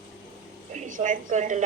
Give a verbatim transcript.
Let's go to